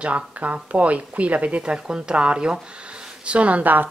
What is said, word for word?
giacca. Poi qui la vedete al contrario, sono andata